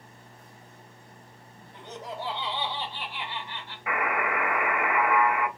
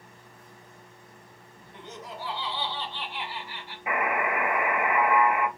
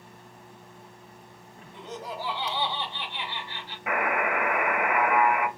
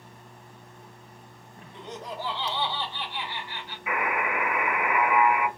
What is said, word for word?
(no speech)